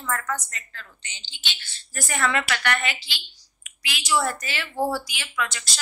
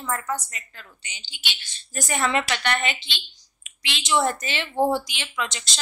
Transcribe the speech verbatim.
हमारे पास वेक्टर होते हैं, ठीक है। जैसे हमें पता है कि P जो होते हैं वो होती है प्रोजेक्शन